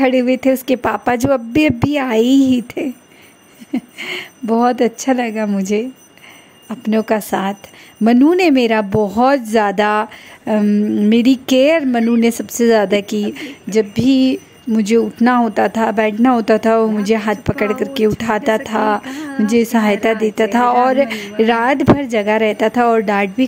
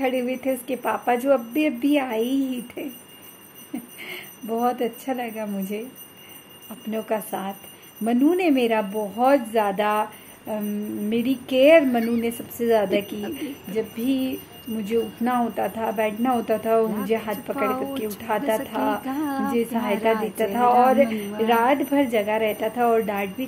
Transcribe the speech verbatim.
खड़े हुए थे उसके पापा, जो अभी अभी आए ही थे। बहुत अच्छा लगा मुझे अपनों का साथ। मनु ने मेरा बहुत ज़्यादा मेरी केयर मनु ने सबसे ज़्यादा की। जब भी मुझे उठना होता था, बैठना होता था, वो मुझे हाथ पकड़ करके उठाता था, मुझे सहायता देता था और रात भर जगा रहता था और डांट भी